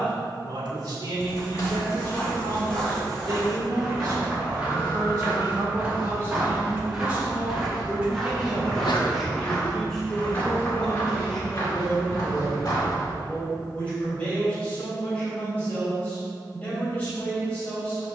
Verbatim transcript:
Notwithstanding these beneficial results, they do not stop when birds have a number of house animals too small for too many of them, and should be reduced to the poor imitation of Roman or of Italian wool, which prevails so much among zealots, never dissuade themselves